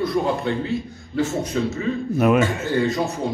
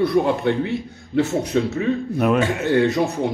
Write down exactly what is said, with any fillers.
deux jours après lui, ne fonctionne plus. Ah ouais. Et Jean Fournier